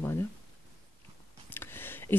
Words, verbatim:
Mana.